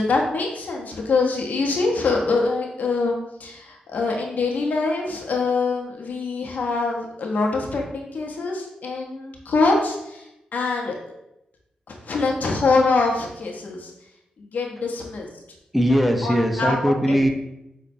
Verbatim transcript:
That makes sense because you see, for, uh, like, uh, uh, in daily life, uh, we have a lot of pending cases in courts, and plethora of cases get dismissed Yes, on yes, I totally,